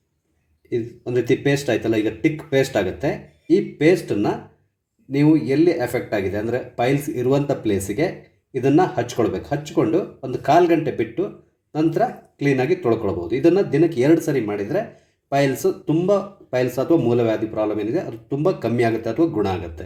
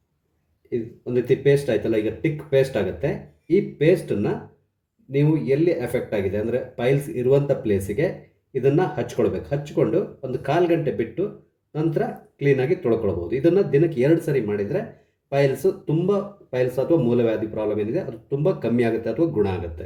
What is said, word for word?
ಇದು ಒಂದು ರೀತಿ ಪೇಸ್ಟ್ ಆಯ್ತಲ್ಲ, ಈಗ ಟಿಕ್ ಪೇಸ್ಟ್ ಆಗುತ್ತೆ. ಈ ಪೇಸ್ಟನ್ನು ನೀವು ಎಲ್ಲಿ ಎಫೆಕ್ಟ್ ಆಗಿದೆ ಅಂದರೆ ಪೈಲ್ಸ್ ಇರುವಂಥ ಪ್ಲೇಸಿಗೆ ಇದನ್ನು ಹಚ್ಕೊಳ್ಬೇಕು. ಹಚ್ಕೊಂಡು ಒಂದು ಕಾಲು ಗಂಟೆ ಬಿಟ್ಟು ನಂತರ ಕ್ಲೀನಾಗಿ ತೊಳ್ಕೊಳ್ಬೋದು. ಇದನ್ನು ದಿನಕ್ಕೆ ಎರಡು ಸರಿ ಮಾಡಿದರೆ ಪೈಲ್ಸು ತುಂಬ ಪೈಲ್ಸ್ ಅಥವಾ ಮೂಲವ್ಯಾಧಿ ಪ್ರಾಬ್ಲಮ್ ಏನಿದೆ ಅದು ತುಂಬ ಕಮ್ಮಿ ಆಗುತ್ತೆ ಅಥವಾ ಗುಣ ಆಗುತ್ತೆ.